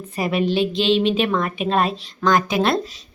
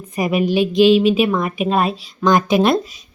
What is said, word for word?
സെവനിലെ ഗെയിമിൻ്റെ മാറ്റങ്ങളായി മാറ്റങ്ങൾ